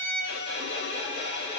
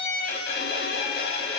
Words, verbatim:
(no speech)